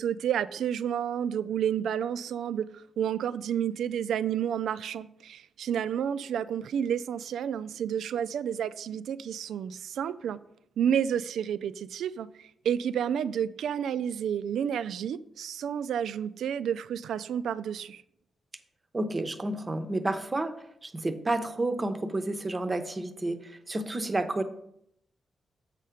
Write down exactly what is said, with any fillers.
sauter à pieds joints, de rouler une balle ensemble ou encore d'imiter des animaux en marchant. Finalement, tu l'as compris, l'essentiel, c'est de choisir des activités qui sont simples, mais aussi répétitives et qui permettent de canaliser l'énergie sans ajouter de frustration par-dessus. Ok, je comprends. Mais parfois, je ne sais pas trop quand proposer ce genre d'activité, surtout si la